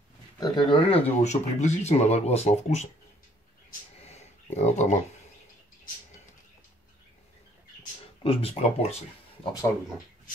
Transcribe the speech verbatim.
Как я говорю, я делаю все приблизительно, на глаз, на вкус. Вот там. То есть без пропорций. Абсолютно.